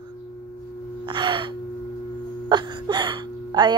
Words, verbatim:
I